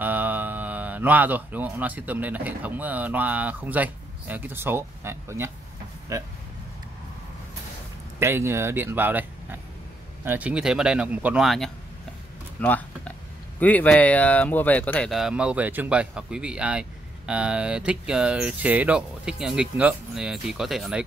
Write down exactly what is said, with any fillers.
uh, loa rồi, đúng không? Loa system đây là hệ thống uh, loa không dây, đấy, kỹ thuật số đấy, các nhá. Đấy. Đây uh, điện vào đây. Đấy. À, chính vì thế mà đây là một con loa nhá. Đấy. Loa. Đấy. Quý vị về uh, mua về có thể là mua về trưng bày, hoặc quý vị ai uh, thích uh, chế độ, thích uh, nghịch ngợm thì có thể là lấy